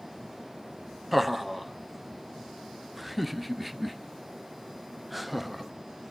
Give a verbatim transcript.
Ha ha ha.